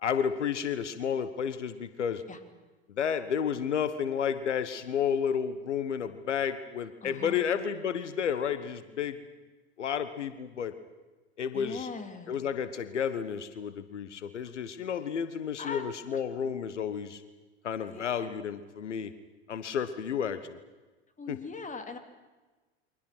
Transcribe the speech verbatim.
I would appreciate a smaller place just because yeah. that there was nothing like that small little room in a back with, uh-huh. but it, everybody's there, right? Just big, a lot of people, but it was yeah. it was like a togetherness to a degree. So there's just, you know, the intimacy of a small room is always kind of valued, and for me, I'm sure for you actually. Well, yeah, and